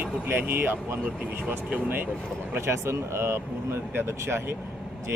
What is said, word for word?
कुठल्याही अफवांवरती विश्वास ठेवू नये. प्रशासन पूर्णरित्या दक्ष आहे.